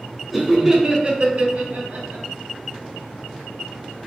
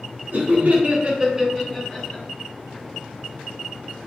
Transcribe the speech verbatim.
(no speech)